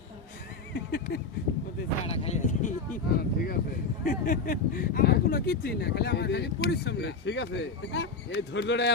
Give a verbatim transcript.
ওদের ছাড়া খাই আছি। হ্যাঁ ঠিক আছে, আমার কোনো কিছুই না, খালি আমার খালি পরিশ্রম না। ঠিক আছে, এই ধৈর্যটা